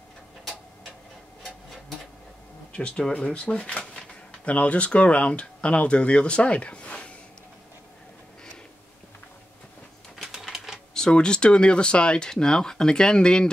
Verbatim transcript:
Just do it loosely. Then I'll just go around and I'll do the other side. So we're just doing the other side now, and again the